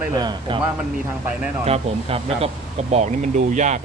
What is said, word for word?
ได้เลยผมว่ามันมีทางไปแน่นอนครับผมครับแล้วก็กระบอกนี่มันดูยาก